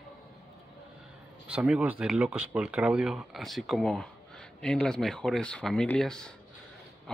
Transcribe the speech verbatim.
Los amigos de Locos por el Claudio, así como en las mejores familias.